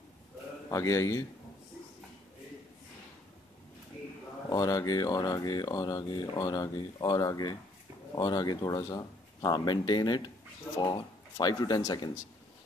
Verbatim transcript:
आगे आइए, और आगे और आगे और आगे और आगे और आगे और आगे थोड़ा सा। हाँ, maintain it for five to ten seconds.